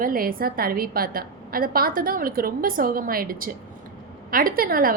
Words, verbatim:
லேசாக தடவி பார்த்தா. அதை பார்த்ததும் அவளுக்கு ரொம்ப சோகமாயிடுச்சு. அடுத்த நாள்